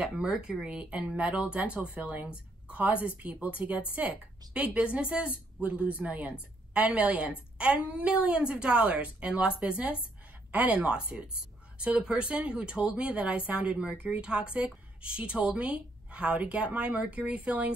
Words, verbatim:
that mercury and metal dental fillings causes people to get sick. Big businesses would lose millions and millions and millions of dollars in lost business and in lawsuits. So the person who told me that I sounded mercury toxic, she told me how to get my mercury fillings